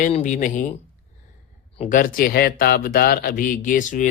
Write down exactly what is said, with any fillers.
भी नहीं, गर्चे है ताबदार अभी गेसुए